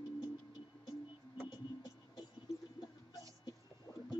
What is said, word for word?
(no speech)